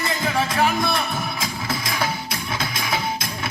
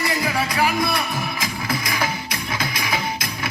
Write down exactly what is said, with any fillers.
எங்கட கண்ணா